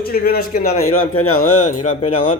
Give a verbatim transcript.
물질을 변화시킨다는 이러한 변형은 이러한 변형은